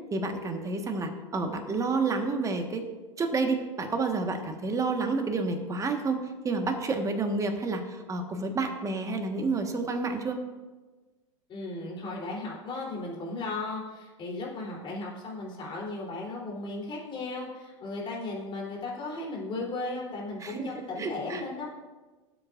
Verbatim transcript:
thì bạn cảm thấy rằng là, ờ, bạn lo lắng về cái trước đây đi, bạn có bao giờ bạn cảm thấy lo lắng về cái điều này quá hay không? Khi mà bắt chuyện với đồng nghiệp hay là, ờ, cùng với bạn bè hay là những người xung quanh bạn chưa? Ừm, hồi đại học á thì mình cũng lo, thì lúc mà học đại học xong mình sợ nhiều bạn ở vùng miền khác nhau, rồi người ta nhìn mình người ta có thấy mình quê quê hông? Tại mình cũng dân tỉnh lẻ nên á.